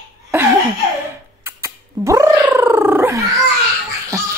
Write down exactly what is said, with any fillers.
Brrr.